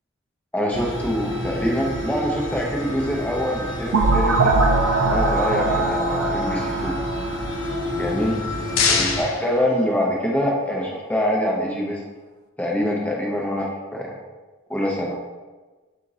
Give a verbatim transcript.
انا شفته تقريبا، لا انا شفت اكيد الجزء الاول والثاني والثالث ده وانا صغير على ام بي سي اتنين. جميل. الأجزاء بقى اللي بعد كده أنا شفتها عادي على اي جي بيست تقريبا تقريبا وانا في اولى ثانوي.